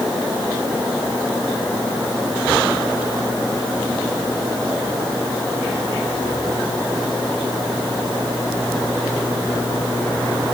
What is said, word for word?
(no speech)